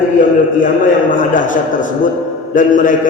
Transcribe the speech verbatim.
Yaumil Qiyamah yang maha dahsyat tersebut, dan mereka